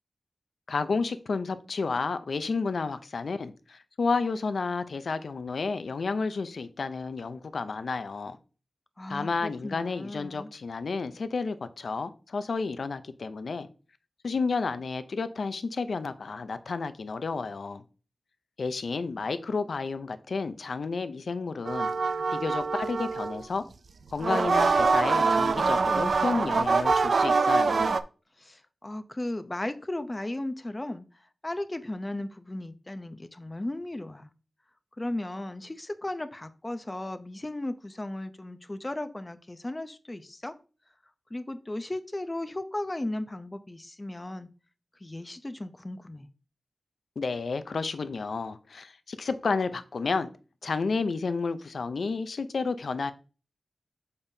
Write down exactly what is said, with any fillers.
가공식품 섭취와 외식 문화 확산은 소화효소나 대사 경로에 영향을 줄 수 있다는 연구가 많아요. 아, 다만 인간의 그렇구나. 유전적 진화는 세대를 거쳐 서서히 일어났기 때문에 수십 년 안에 뚜렷한 신체 변화가 나타나긴 어려워요. 대신 마이크로바이옴 같은 장내 미생물은 비교적 빠르게 변해서 건강이나 대사에 장기적으로 큰 영향을 줄 수 있어요. 아, 그 마이크로바이옴처럼 빠르게 변하는 부분이 있다는 게 정말 흥미로워. 그러면 식습관을 바꿔서 미생물 구성을 좀 조절하거나 개선할 수도 있어? 그리고 또 실제로 효과가 있는 방법이 있으면 그 예시도 좀 궁금해. 네, 그러시군요. 식습관을 바꾸면 장내 미생물 구성이 실제로 변화